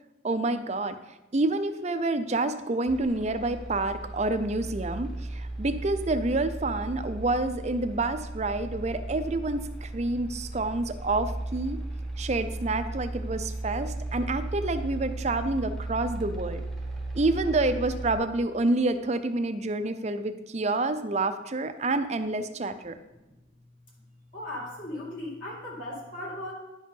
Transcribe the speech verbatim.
Oh my god, even if we were just going to nearby park or a museum, because the real fun was in the bus ride where everyone screamed songs off key, shared snacks like it was fest, and acted like we were traveling across the world. Even though it was probably only a thirty minute journey filled with chaos, laughter, and endless chatter. Oh, absolutely. And the best part was